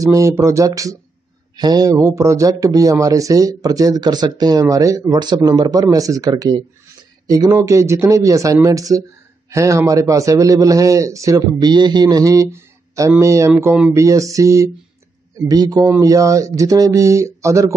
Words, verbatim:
में प्रोजेक्ट्स हैं वो प्रोजेक्ट भी हमारे से परचेज कर सकते हैं हमारे व्हाट्सएप नंबर पर मैसेज करके। इग्नो के जितने भी असाइनमेंट्स हैं हमारे पास अवेलेबल हैं, सिर्फ बीए ही नहीं, एमए, एमकॉम, बीएससी, बीकॉम या जितने भी अदर